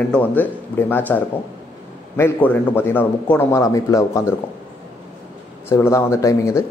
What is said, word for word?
ரெண்டும் வந்து இப்படி மேட்சாக இருக்கும். மேல் கோடு ரெண்டும் பார்த்திங்கன்னா ஒரு முக்கோணமான அமைப்பில் உட்காந்துருக்கும். ஸோ இவ்வளோ தான் வந்து டைமிங் இது.